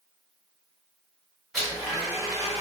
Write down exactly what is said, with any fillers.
(no speech)